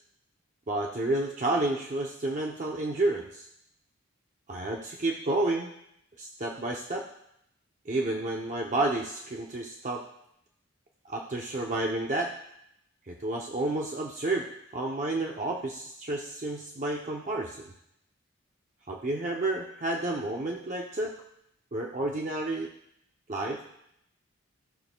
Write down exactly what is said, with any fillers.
But the real challenge was the mental endurance. I had to keep going, step by step, even when my body screamed to stop. After surviving that, it was almost absurd how minor office stress seems by comparison. Have you ever had a moment like that where ordinary life